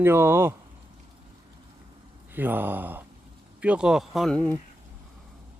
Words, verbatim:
이야, 뼈가 한